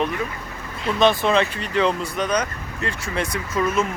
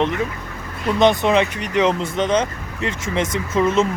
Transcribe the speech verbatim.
olurum. Bundan sonraki videomuzda da bir kümesin kurulum